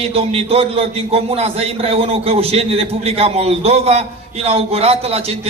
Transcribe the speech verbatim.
domnitorilor din Comuna Zăimbre, Unu Căușeni, Republica Moldova, inaugurată la centenarul